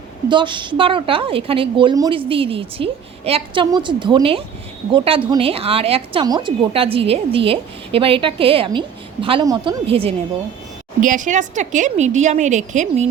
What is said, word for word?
দশ বারোটা এখানে গোলমরিচ দিয়ে দিয়েছি, এক চামচ ধনে, গোটা ধনে আর এক চামচ গোটা জিরে দিয়ে এবার এটাকে আমি ভালো মতন ভেজে নেব। গ্যাসের আঁচটাকে মিডিয়ামে রেখে